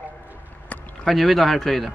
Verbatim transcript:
番茄味道还是可以的。